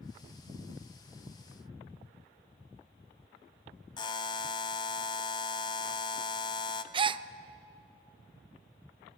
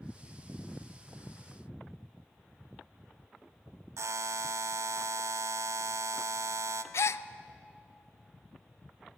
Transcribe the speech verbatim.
(no speech)